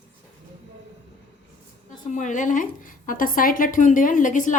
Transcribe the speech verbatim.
असं मळलेलं आहे. आता साईडला ठेवून देऊया आणि लगेच